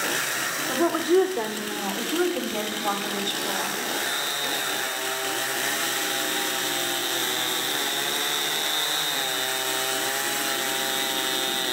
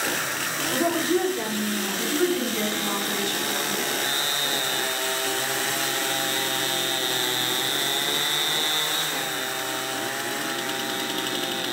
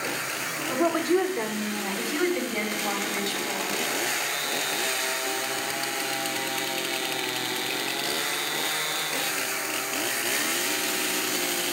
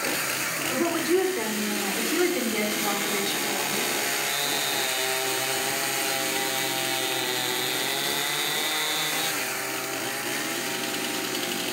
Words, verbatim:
What would you have done if you had been given cooperation?